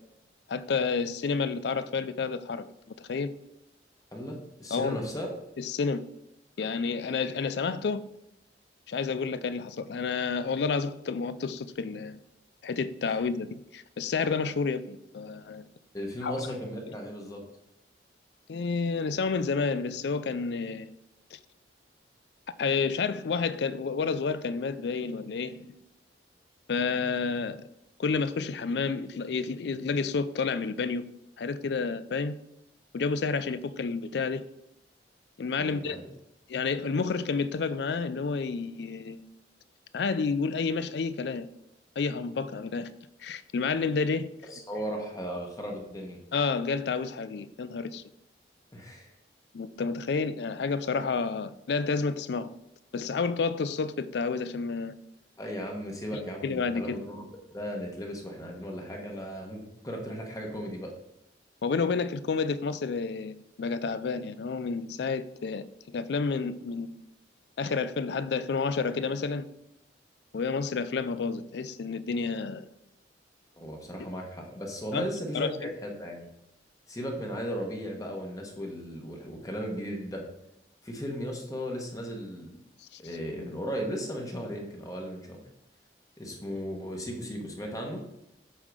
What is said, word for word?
حتى السينما اللي اتعرض فيها البتاع ده اتحرق، انت متخيل؟ الله، السينما اه، نفسها. السينما. يعني انا انا سمعته، مش عايز اقول لك ايه اللي حصل. انا والله العظيم كنت موطي الصوت في ال- حته التعويذه دي. الساحر ده مشهور يا ابني ف... الفيلم اصلا كان بيحكي عن ايه بالظبط؟ إيه، انا سامعه من زمان، بس هو كان إيه، مش عارف، واحد كان ولد صغير كان مات باين ولا ايه. فكل ما تخش الحمام تلاقي تلاقي الصوت طالع من البانيو، حاجات كده فاهم. وجابوا ساحر عشان يفك البتاع دي، المعلم ده. اه. يعني المخرج كان متفق معاه ان هو ي... عادي يقول اي مش اي كلام، اي همبكه من الاخر. المعلم ده جه، بس هو راح آه، خرب الدنيا. اه قال تعويذ حقيقي، يا نهار اسود. انت متخيل يعني حاجه بصراحه؟ لا انت لازم تسمعه، بس حاول توطي الصوت في التعويذ عشان ما اي يا عم سيبك يا عم يجي من بعد الكلام كده. الرعب ده، نتلبس واحنا قاعدين ولا حاجه، انا ممكن اقترح لك حاجه كوميدي بقى. وبينه وبينك الكوميدي في مصر آه، بقى تعبان. يعني هو من ساعة آه، الأفلام من من آخر ألفين لحد ألفين وعشرة كده مثلا، وهي مصر أفلامها باظت، تحس إن الدنيا هو بصراجة معاك حق، بس والله آه، لسه في شويه خلاص حاجات كده. حلوه يعني. سيبك من علي ربيع بقى والناس وال... وال... والكلام الجديد ده. في فيلم يا اسطى لسه نازل آه، من قريب، لسه من شهر يمكن او اقل من شهر، اسمه سيكو سيكو، سمعت عنه؟